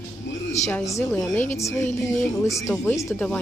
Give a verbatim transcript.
Чай зелений від своєї лінії, листовий з додаванням